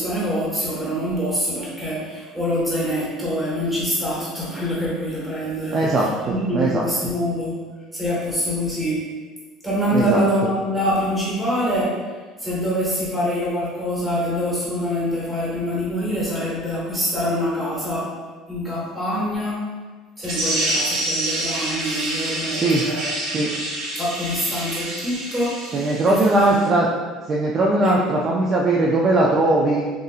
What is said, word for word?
negozio, però non posso perché ho lo zainetto e non ci sta tutto quello che voglio prendere. Esatto, in esatto. questo modo, sei a posto così. Tornando alla esatto. domanda principale, se dovessi fare io qualcosa che devo assolutamente fare prima di morire sarebbe acquistare una casa in campagna, se di quelle case quelle grandi, Sì, sì. fatto distanza e tutto. Se ne trovi un'altra, se ne trovi un'altra, fammi sapere dove la trovi